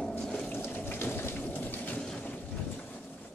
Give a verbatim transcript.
(no speech)